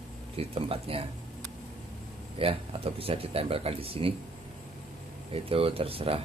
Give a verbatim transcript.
di tempatnya ya, atau bisa ditempelkan di sini, itu terserah